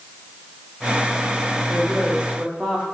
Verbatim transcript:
Very good. Fourth off.